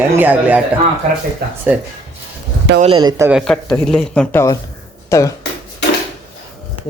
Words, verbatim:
ಹಂಗೆ ಆಗಲಿ ಆಟ. ಹಾಂ ಕರೆಕ್ಟ್ ಆಯ್ತಾ? ಸರಿ, ಟವಲ್ ಎಲ್ಲ ತಗ ಕಟ್ಟು, ಇಲ್ಲೇ ಇತ್ತು ಟವಲ್ ತಗ.